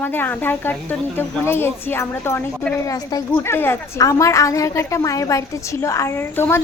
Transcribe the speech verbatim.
আমাদের আধার কার্ড তো নিতে ভুলে গেছি, আমরা তো অনেক দূরের রাস্তায় ঘুরতে যাচ্ছি। আমার আধার কার্ডটা মায়ের বাড়িতে ছিল, আর তোমাদের